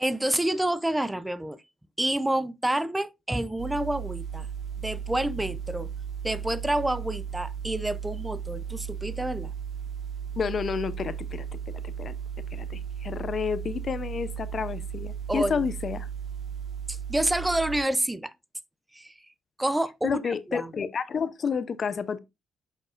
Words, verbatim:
Entonces yo tengo que agarrar, mi amor, y montarme en una guaguita, después el metro, después otra guaguita y después un motor. Tú supiste, ¿verdad? No, no, no, no, espérate, espérate, espérate, espérate, espérate. Repíteme esta travesía. ¿Qué es odisea? Yo salgo de la universidad, cojo un... Pero que, pero que, hazlo solo de tu casa, pero